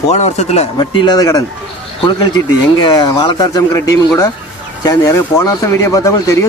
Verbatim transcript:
போன வருஷத்தில் வட்டி இல்லாத கடன் குழுக்கள் சீட்டு எங்கள் வாழைத்தார் சமைக்கிற டீமும் கூட சேர்ந்து எனக்கு போன வருஷம் வீடியோ பார்த்தா கூட தெரியும்.